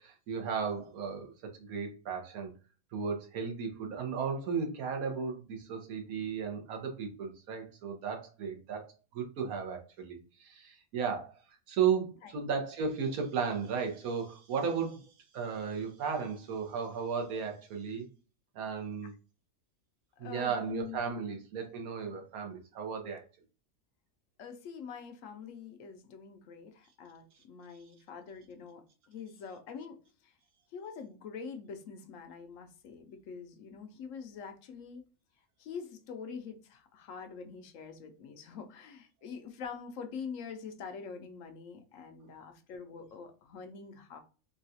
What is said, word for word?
you have uh, such great passion towards healthy food, and also you cared about the society and other people's, right? So that's great, that's good to have actually. Yeah. So so that's your future plan, right? So what about uh, your parents? So how how are they actually? And yeah, and your Um, families, let me know your families, how are they actually? uh, See, my family is doing great. Uh, my father, you know, he's, uh, I mean, he was a great businessman, I must say, because, you know, he was actually, his story hits h- hard when he shares with me. So, he- from fourteen years, he started earning money, and uh, after wo- uh, earning